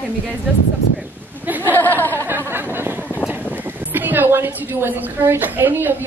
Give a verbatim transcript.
Can you guys just subscribe? The thing I wanted to do was encourage any of you